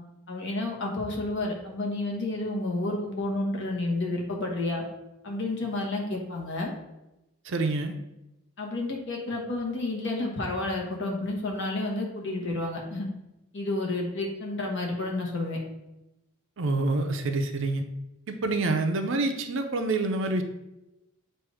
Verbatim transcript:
ஏன்னா அப்போ சொல்லுவாரு, "அப்ப நீ வந்து எதுவும் உங்க ஊருக்கு போணுன்ற நீ வந்து விருப்பப்படுறியா?" அப்படின்ற மாரிலாம் கேட்பாங்க. சரிங்க. அப்படின்ட்டு கேட்குறப்ப வந்து, "இல்ல, இல்ல பரவால்ல இருக்கட்டும்" அப்படின்னு சொன்னாலே வந்து கூட்டிட்டு போயிருவாங்க. இது ஒரு ட்ரிக்குன்ற மாரி கூட நான் சொல்வேன். ஓ! சரி, சரிங்க. இப்ப நீங்க இந்த மாரி சின்ன குழந்தைகள் இந்த மாரி